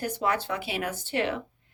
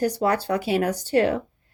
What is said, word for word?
just watch volcanoes too.